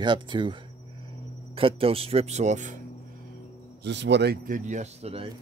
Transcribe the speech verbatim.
You have to cut those strips off. This is what I did yesterday.